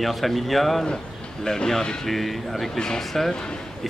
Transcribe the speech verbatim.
Le lien familial, le lien avec les, avec les ancêtres, et